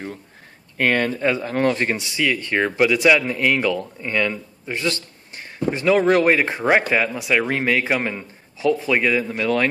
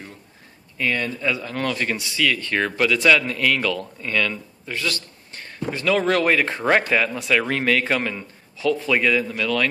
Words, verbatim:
And as, I don't know if you can see it here, but it's at an angle, and there's just there's no real way to correct that unless I remake them and hopefully get it in the middle. I